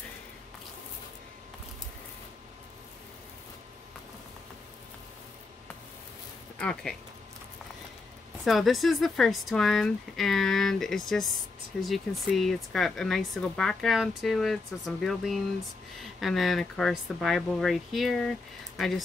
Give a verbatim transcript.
Okay. So this is the first one, and it's just, as you can see, it's got a nice little background to it, so some buildings, and then of course the Bible right here. I just